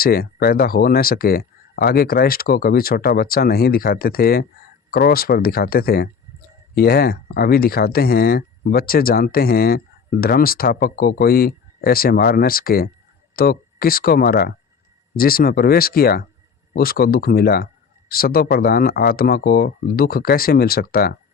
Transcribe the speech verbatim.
से पैदा हो न सके। आगे क्राइस्ट को कभी छोटा बच्चा नहीं दिखाते थे, क्रॉस पर दिखाते थे। यह अभी दिखाते हैं। बच्चे जानते हैं धर्म स्थापक को कोई ऐसे मार न सके। तो किसको मारा? जिसमें प्रवेश किया उसको दुख मिला। सतो प्रधान आत्मा को दुख कैसे मिल सकता?